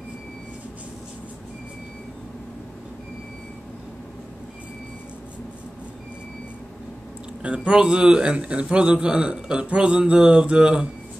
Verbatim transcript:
And the president and, and the president uh, the president of the